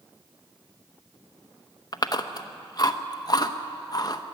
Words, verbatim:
(no speech)